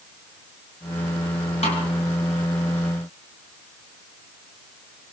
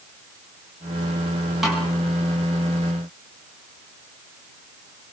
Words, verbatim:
(no speech)